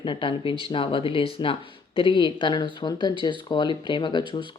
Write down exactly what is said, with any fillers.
అనిపించినా వదిలేసినా తిరిగి తనను సొంతం చేసుకోవాలి, ప్రేమగా చూసుకోవాలి.